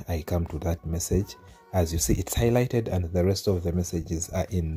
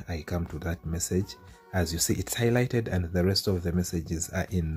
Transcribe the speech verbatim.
I come to that message. As you see, it's highlighted and the rest of the messages are in